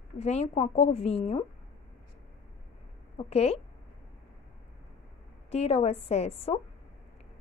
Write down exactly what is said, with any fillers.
venho com a cor vinho, ok? Tira o excesso